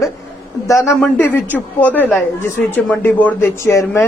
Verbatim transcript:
ਦਾਣਾ ਮੰਡੀ ਵਿੱਚ ਪੌਦੇ ਲਾਏ, ਜਿਸ ਵਿੱਚ ਮੰਡੀ ਬੋਰਡ ਦੇ ਚੇਅਰਮੈਨ